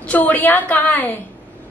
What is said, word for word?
चूड़ियां कहाँ है?